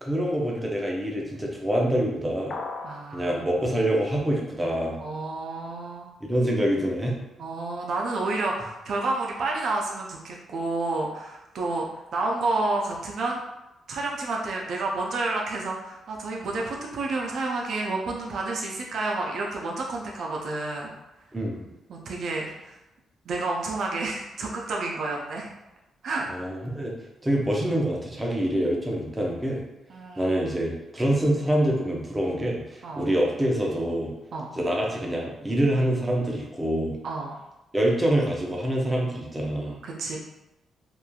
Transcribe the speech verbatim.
그런 거 보니까 내가 이 일을 진짜 좋아한다기보다 그냥 아, 먹고 살려고 하고 있구나. 어, 이런 생각이 드네. 어, 나는 오히려 결과물이 빨리 나왔으면 좋겠고, 또 나온 거 같으면 촬영팀한테 내가 먼저 연락해서, 아, 저희 모델 포트폴리오를 사용하기에 원본 좀 받을 수 있을까요? 막 이렇게 먼저 컨택하거든. 음. 어, 되게 내가 엄청나게 적극적인 거였네. 어, 근데 되게 멋있는 것 같아. 자기 일에 열정이 있다는 게. 음, 나는 이제 그런 쓴 사람들 보면 부러운 게 우리 어, 업계에서도 이제 어, 나같이 그냥 일을 하는 사람들이 있고 어, 열정을 가지고 하는 사람들 있잖아. 그치.